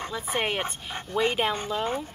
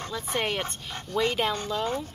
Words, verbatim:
let's say it's way down low,